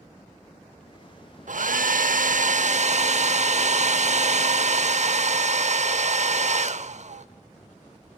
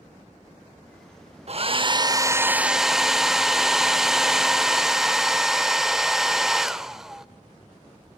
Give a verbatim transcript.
(no speech)